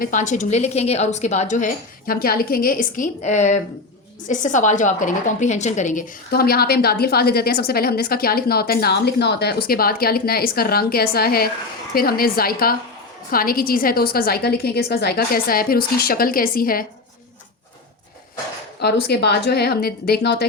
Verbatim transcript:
पाँच छः जुमले लिखेंगे और उसके बाद जो है हम क्या लिखेंगे, इसकी इससे सवाल जवाब करेंगे, कॉम्प्रीहेंशन करेंगे। तो हम यहाँ पे इमदादी अल्फाज ले देते हैं। सबसे पहले हमने इसका क्या लिखना होता है, नाम लिखना होता है। उसके बाद क्या लिखना है, इसका रंग कैसा है। फिर हमने जायका, खाने की चीज़ है तो उसका जायका लिखेंगे, इसका जायका कैसा है। फिर उसकी शक्ल कैसी है। और उसके बाद जो है हमने देखना होता है